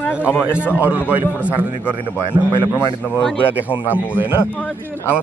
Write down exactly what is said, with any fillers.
अब यस्तो अरूको अहिले फोटो सार्वजनिक गरिदिनु भएन, पहिला प्रमाणित नभएको कुरा देखाउनु राम्रो हुँदैन।